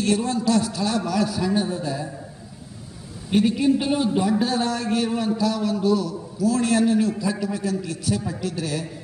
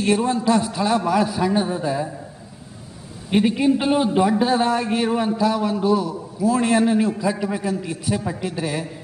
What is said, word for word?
ಇರುವಂಥ ಸ್ಥಳ ಭಾಳ ಸಣ್ಣದದ. ಇದಕ್ಕಿಂತಲೂ ದೊಡ್ಡದಾಗಿರುವಂಥ ಒಂದು ಕೋಣೆಯನ್ನು ನೀವು ಕಟ್ಟಬೇಕಂತ ಇಚ್ಛೆ ಪಟ್ಟಿದ್ರೆ